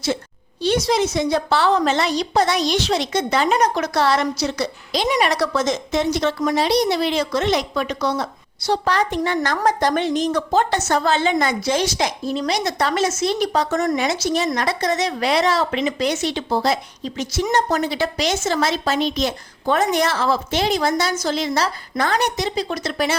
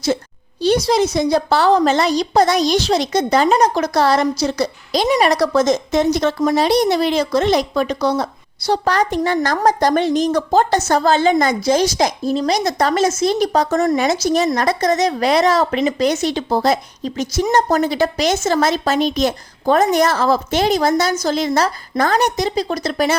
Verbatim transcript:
ஈஸ்வரி செஞ்ச பாவம் எல்லாம் இப்பதான் ஈஸ்வரிக்கு தண்டனை கொடுக்க ஆரம்பிச்சிருக்கு. என்ன நடக்க போகுது தெரிஞ்சுக்கிறதுக்கு முன்னாடி இந்த வீடியோக்கு ஒரு லைக் போட்டுக்கோங்க. ஸோ பார்த்தீங்கன்னா நம்ம தமிழ் நீங்கள் போட்ட சவாலில் நான் ஜெயிச்சிட்டேன், இனிமேல் இந்த தமிழை சீண்டி பார்க்கணுன்னு நினச்சிங்க, நடக்கிறதே வேற அப்படின்னு பேசிட்டு போக இப்படி சின்ன பொண்ணுக்கிட்ட பேசுகிற மாதிரி பண்ணிட்டியே, குழந்தையா அவள் தேடி வந்தான்னு சொல்லியிருந்தா நானே திருப்பி கொடுத்துருப்பேனே